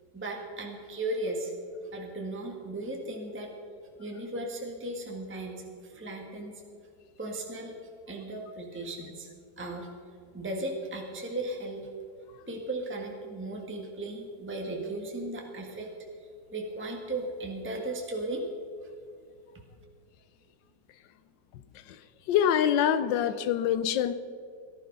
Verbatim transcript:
But I'm curious, uh, do not do you think that universality sometimes flattens personal interpretations, or does it actually help people connect more deeply by reducing the effect required to enter the story? Yeah, I love that you mentioned